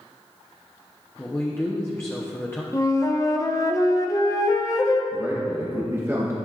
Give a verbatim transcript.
What will you do with yourself for the time? Right, it would be found.